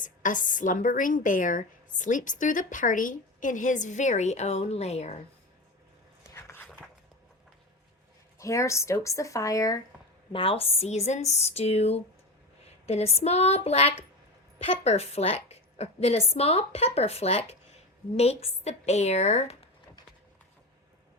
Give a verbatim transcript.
A slumbering bear sleeps through the party in his very own lair. Hare stokes the fire, Mouse seasons stew, then a small black pepper fleck, or then a small pepper fleck makes the bear